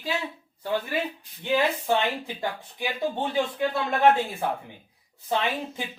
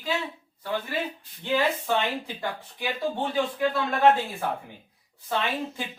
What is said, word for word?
ठीक है, समझ गए। ये है साइन थीटा, स्क्वायर तो भूल जाओ, स्क्वायर तो हम लगा देंगे साथ में। Sine theta